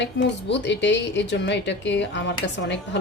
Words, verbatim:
অনেক মজবুত, এটাই এর জন্য এটাকে আমার কাছে অনেক ভালো